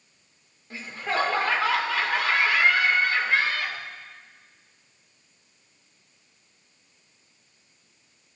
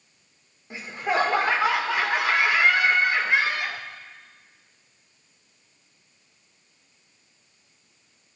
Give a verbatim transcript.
(no speech)